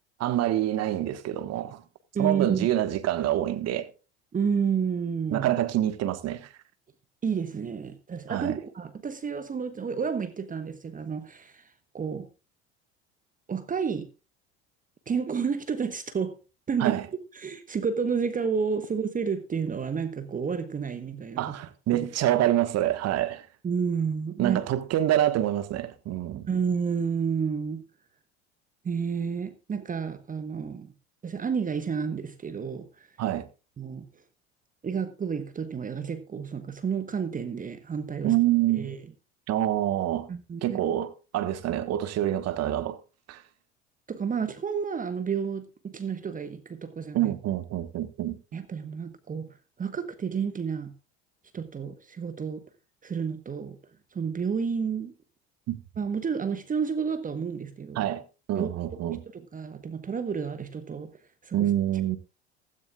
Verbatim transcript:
あんまりないんですけども、その分自由な時間が多いんで、うん、なかなか気に入ってますね。いいですね。確かに。はい、私はその親も言ってたんですけど、あのこう若い健康な人たちとはい、仕事の時間を過ごせるっていうのはなんかこう悪くないみたいなこと。あ、めっちゃわかります、それ。はい。うん、なんか特権だなって思いますね。うん。うん、ねえ、なんかあの私兄が医者なんですけど、はい。もう医学部行く時も親が結構なんかその観点で反対をうしてん。て、ああ、結で構、あれですかね、お年寄りの方が、とかまあ基本まああの病気の人が行くとこじゃうん、うなんい。うん、うん、うん。うん。やっぱでもなんかこう若くて元気な人と仕事をするのとその病院、まあ、もちろんあの必要な仕事だとは思うんですけど、はい。うん、病気のうん、人とかあとまあトラブルがある人と過うごすん。うーん。